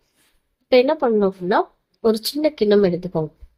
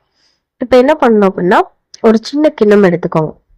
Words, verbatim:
இப்போ என்ன பண்ணணும் அப்படின்னா ஒரு சின்ன கிண்ணம் எடுத்துக்கோங்க.